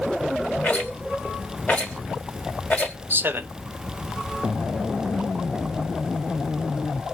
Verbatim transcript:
Seven.